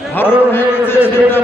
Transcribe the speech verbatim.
ভালো হয়েছে সেটা